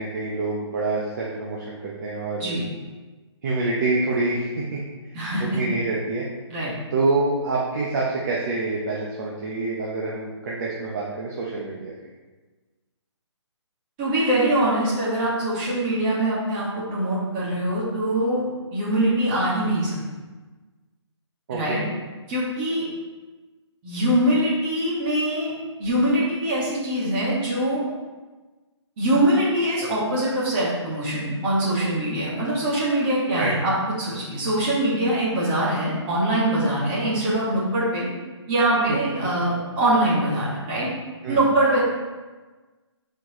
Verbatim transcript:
कहीं लोग बड़ा सेल्फ प्रमोशन करते हैं और जी। ह्यूमिलिटी थोड़ी उतनी नहीं रहती है। राइट। तो आपके हिसाब से कैसे बैलेंस होना चाहिए अगर हम कंटेक्स्ट में बात करें सोशल मीडिया की? टू बी वेरी ऑनेस्ट, अगर आप सोशल मीडिया में अपने आप को प्रमोट कर रहे हो तो ह्यूमिलिटी आ ही नहीं सकती। ओके। राइट। क्योंकि ह्यूमिलिटी में ह्यूमिलिटी ऐसी चीज है जो humility is opposite of self promotion on social media. मतलब सोशल मीडिया क्या है, राइट। आप खुद सोचिए। सोशल मीडिया एक बाजार है, ऑनलाइन बाजार है। इंस्टेड ऑफ नुक्कड़ पे, यहाँ पे हम्म। ऑनलाइन बाजार है। राइट। हम्म। नुक्कड़ पे